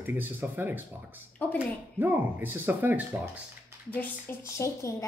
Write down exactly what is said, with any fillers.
I think it's just a FedEx box. Open it. No, it's just a FedEx box. Just, it's shaking.